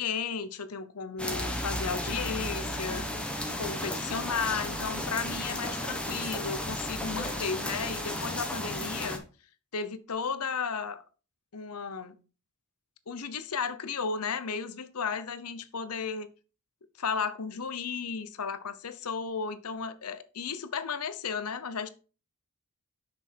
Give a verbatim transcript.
cliente, eu tenho como fazer audiência, como peticionar, então para mim é mais tranquilo, eu consigo manter, né? E depois da pandemia, teve toda uma. O judiciário criou, né, meios virtuais da gente poder falar com o juiz, falar com o assessor, então é, é, e isso permaneceu, né? Nós já